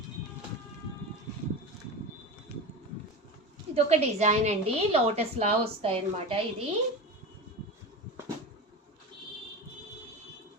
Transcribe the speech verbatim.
ఇది ఒక డిజైన్ అండి, లోటస్ లా వస్తాయి అన్నమాట. ఇది